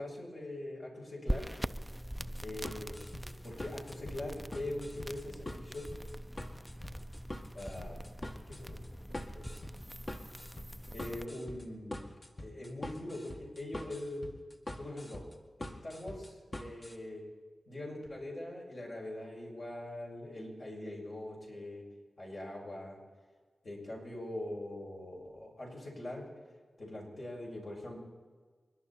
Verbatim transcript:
de Acuseclar, eh, porque Acuseclar é un tipo de servicios para eh, un, eh, es muy duro porque ellos, el, por ejemplo, en Star Wars eh, llegan a un planeta y la gravedad es igual, el, hay día y noche, hay agua. En cambio, Acuseclar te plantea de que, por ejemplo,